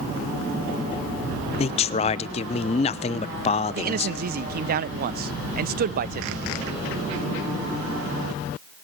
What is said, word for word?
They try to give me nothing but bother. The innocent Zizi came down at once and stood by Tizzy.